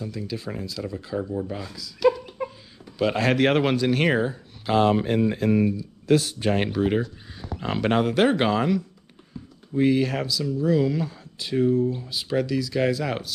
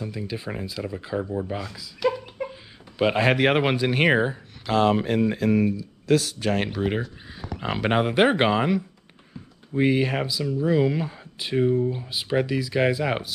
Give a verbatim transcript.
something different instead of a cardboard box. But I had the other ones in here, um, in, in this giant brooder. Um, but now that they're gone, we have some room to spread these guys out.